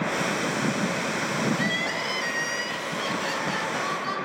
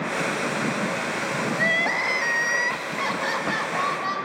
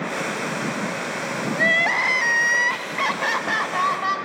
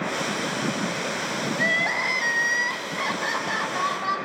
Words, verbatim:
(no speech)